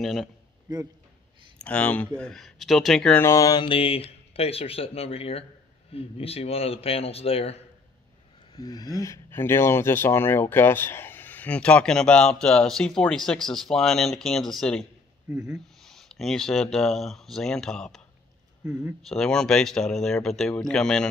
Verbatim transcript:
in it. Good. Um, okay. Still tinkering on the pacer sitting over here. Mm-hmm. You see one of the panels there. Mm-hmm. And dealing with this on-rail cuss. I'm talking about uh, C forty-sixes flying into Kansas City. Mm-hmm. And you said uh, Xantop. Mm-hmm. So they weren't based out of there, but they would no. come in and